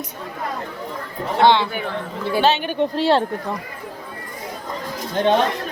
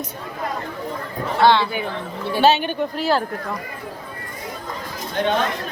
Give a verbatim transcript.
ஆ எங்கிட்ட ஃப்ரீயாக இருக்குக்கா.